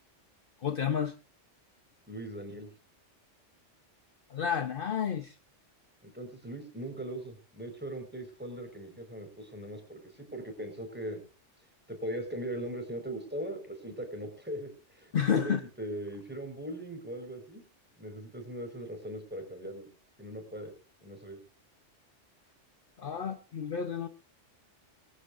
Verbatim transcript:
¿Cómo te llamas? Luis Daniel. La nice. Entonces Luis nunca lo uso. De hecho era un placeholder que mi jefa me puso nada más porque sí, porque pensó que te podías cambiar el nombre si no te gustaba. Resulta que no puedes. Solo si te hicieron bullying o algo así. Necesitas una de esas razones para cambiarlo. Si no, no puedes. O no soy. Ah, vete, ¿no?